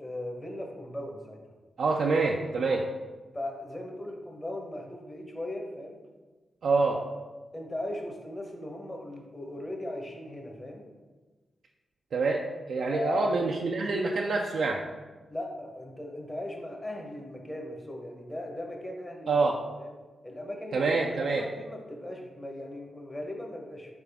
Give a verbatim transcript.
فيلا في كومباوند ساعتها. اه تمام تمام. فزي ما تقول الكومباوند محذوف بعيد شويه، فاهم؟ اه انت عايش وسط الناس اللي هم اوريدي عايشين هنا، فاهم؟ تمام، يعني اه مش من اهل المكان نفسه يعني. لا، انت انت عايش مع اهل المكان نفسهم، يعني ده ده مكان اهل المكان، اه فاهم؟ الاماكن تمام الجديده اللي بتفتح تمام. دي ما بتبقاش ما- يعني غالبا ما بيبقاش